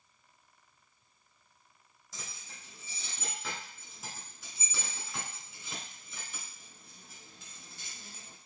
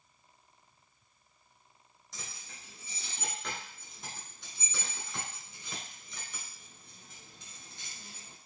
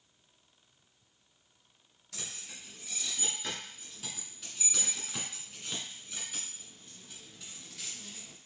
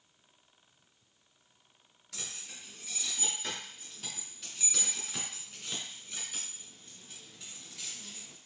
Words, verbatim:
(no speech)